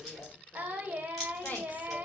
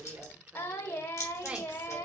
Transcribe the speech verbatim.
Oh yeah, yeah.